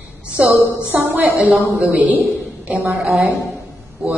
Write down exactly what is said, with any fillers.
So somewhere along the way, M R I